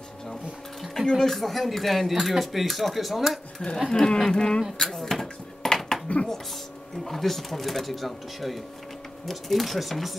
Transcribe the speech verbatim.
Example. And you'll notice the handy dandy U S B sockets on it. Mm-hmm. um, what's, this is probably the better example to show you. What's interesting, this is